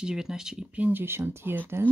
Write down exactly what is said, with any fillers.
dziewiętnaście i pięćdziesiąt jeden.